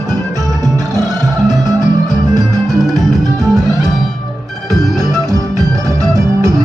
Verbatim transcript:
(no speech)